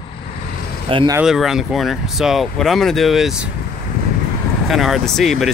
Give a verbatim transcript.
and I live around the corner. So what I'm gonna do is kind of hard to see, but it's